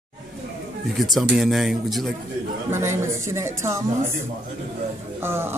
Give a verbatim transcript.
You can tell me your name. Would you like? My name is Jeanette Thomas. Uh,